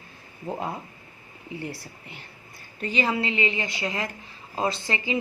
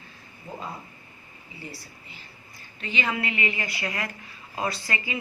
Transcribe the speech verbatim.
वो आप ले सकते हैं। तो ये हमने ले लिया शहद। और सेकंड